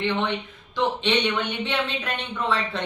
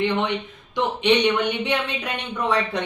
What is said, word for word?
હોય તો એ લેવલની બી અમે ટ્રેનિંગ પ્રોવાઈડ કરી